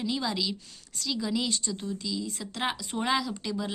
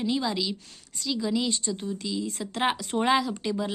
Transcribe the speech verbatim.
शनिवारी श्री गणेश चतुर्थी सतरा सोळा सप्टेंबर